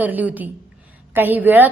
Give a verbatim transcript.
ठरली होती. काही वेळात